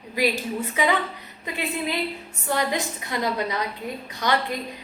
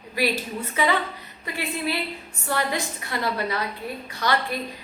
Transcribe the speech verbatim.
weight lose करा तो किसी ने स्वादिष्ट खाना बना के खा के